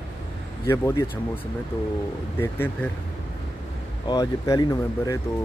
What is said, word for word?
ये बहुत ही अच्छा मौसम है, तो देखते हैं फिर। आज पहली नवंबर है तो